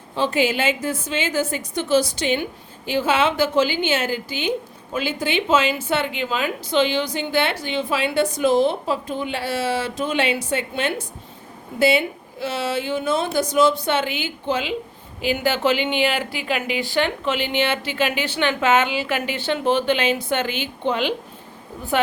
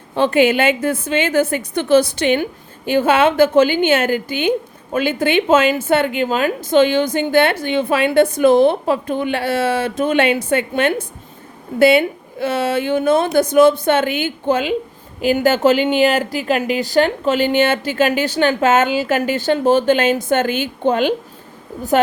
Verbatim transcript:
Okay, like this way, the sixth question, you have the collinearity, only three points are given. So using that, you find the slope of two, uh, two line segments. Then uh, you know the slopes are equal in the collinearity condition. Collinearity condition and parallel condition, both the lines are equal. So